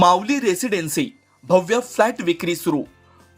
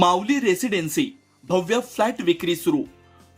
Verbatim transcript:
माऊली residency भव्य flat विक्री सुरू.